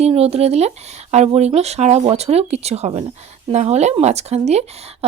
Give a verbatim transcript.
দিন রোদ্রে দিলে আর বড়িগুলো সারা বছরেও কিচ্ছু হবে না, না হলে মাঝখান দিয়ে